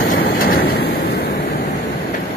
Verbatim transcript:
(no speech)